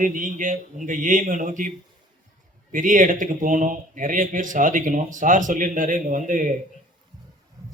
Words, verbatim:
நீங்கள் உங்கள் எய்மை நோக்கி பெரிய இடத்துக்கு போகணும், நிறைய பேர் சாதிக்கணும். சார் சொல்லியிருந்தாரு, இங்கே வந்து